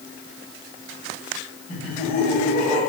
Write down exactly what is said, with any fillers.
(no speech)